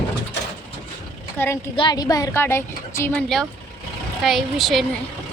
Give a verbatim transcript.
कारण की गाडी बाहेर काढायची म्हणल्यावर काही विषय नाही.